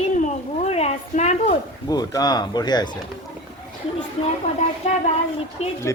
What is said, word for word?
মগু ৰাজমা বুট বুট অঁ বঢ়িয়া হৈছে স্নেহ পদাৰ্থ বা লিপিড